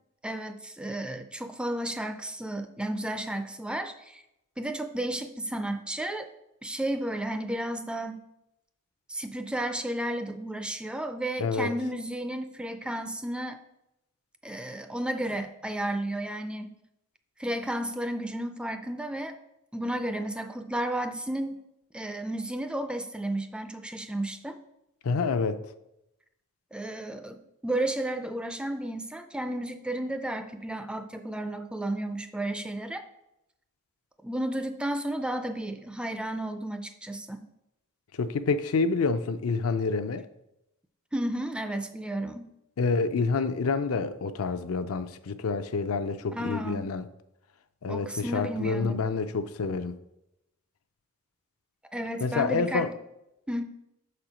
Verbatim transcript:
Evet, e, çok fazla şarkısı, yani güzel şarkısı var. Bir de çok değişik bir sanatçı. Şey böyle hani biraz da spiritüel şeylerle de uğraşıyor ve kendi Evet. müziğinin frekansını e, ona göre ayarlıyor. Yani frekansların gücünün farkında ve buna göre mesela Kurtlar Vadisi'nin e, müziğini de o bestelemiş. Ben çok şaşırmıştım. Aha, evet. E, Böyle şeylerle uğraşan bir insan kendi müziklerinde de arka plan altyapılarına kullanıyormuş böyle şeyleri. Bunu duyduktan sonra daha da bir hayran oldum açıkçası. Çok iyi. Peki şeyi biliyor musun? İlhan İrem'i. Hı hı, evet biliyorum. Ee, İlhan İrem de o tarz bir adam. Spiritüel şeylerle çok Aa, ilgilenen. o Evet ve kısmını şarkılarını ben bilmiyordum. de çok severim. Evet, Mesela ben de en birkaç... son Hı.